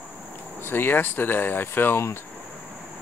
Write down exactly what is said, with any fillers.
So yesterday I filmed